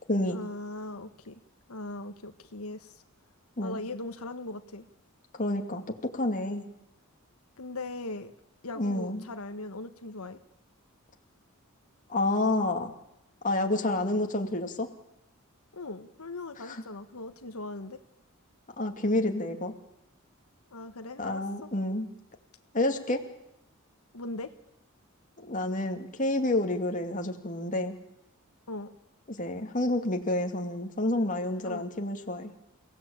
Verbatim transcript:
공이. 아, 오케이. 아, 오케이, 오케이. 예스. 아, 나 어, 이해 너무 잘하는 것 같아. 그러니까 똑똑하네. 근데 야구 잘 음. 알면 어느 팀 좋아해? 아, 아, 야구 잘 아는 것처럼 들렸어? 응, 설명을 다 했잖아. 너 어느 팀 좋아하는데? 아, 비밀인데, 이거. 아, 그래? 아, 알았어. 음. 알려줄게. 뭔데? 나는 케이비오 리그를 자주 보는데, 어, 이제 한국 리그에서는 삼성 어. 라이온즈라는 팀을 좋아해.